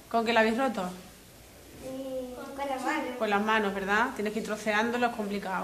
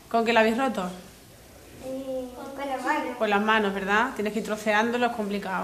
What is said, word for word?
¿Con qué la habéis roto? Eh, con las manos. Con las manos, ¿verdad? Tienes que ir troceándolo, es complicado.